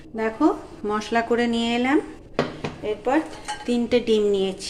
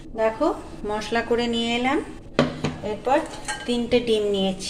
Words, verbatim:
দেখো মশলা করে নিয়ে এলাম। এরপর তিনটে ডিম নিয়েছি,